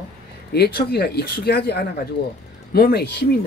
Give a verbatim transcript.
예 초기가 익숙해하지 않아 가지고 몸에 힘이